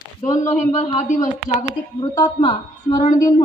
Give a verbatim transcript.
दोन नोव्हेंबर हा दिवस जागतिक मृतात्मा स्मरण दिन